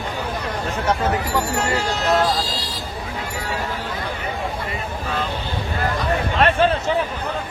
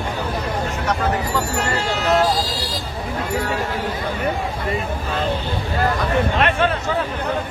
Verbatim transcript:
আপনারা দেখতে পাচ্ছেন